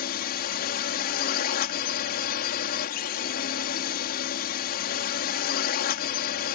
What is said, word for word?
(no speech)